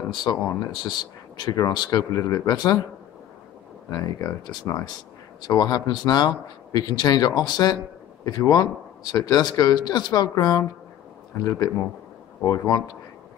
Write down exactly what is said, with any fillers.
and so on. Let's just trigger our scope a little bit better. There you go, just nice. So what happens now, we can change our offset if you want, so it just goes just above ground and a little bit more. Or if you want,